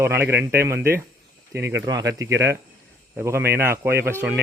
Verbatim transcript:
ஒரு நாளைக்கு ரெண்டு டைம் வந்து தீனி கட்டுறோம். அகத்திக்கீரை, அது போக மெயினாக கோயை ஃபஸ்ட் ஒன்றே